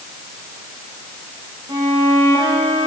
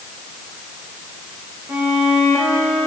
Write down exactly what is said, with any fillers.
(no speech)